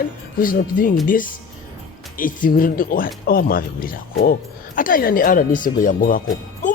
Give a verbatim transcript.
who is not doing this, it will do what? Oh, mavi kulizako. Hata ina ni R D C go ya mbovako.